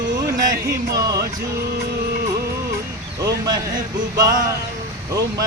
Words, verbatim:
नहीं मौजूद ओ महबूबा ओ